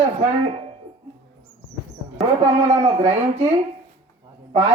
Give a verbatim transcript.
రూపములను గ్రహించి